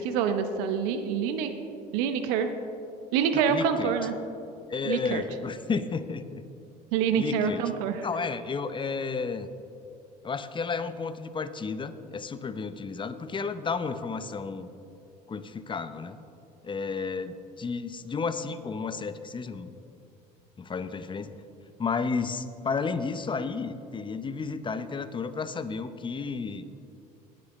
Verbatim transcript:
visualista Lineker. Lineker é o cantor, né? É... Lineker é o cantor. Não, é eu, é... eu acho que ela é um ponto de partida, é super bem utilizado, porque ela dá uma informação quantificável, né? É... De, de um a cinco ou um a sete que seja, não, não faz muita diferença. Mas, para além disso, aí teria de visitar a literatura para saber o que...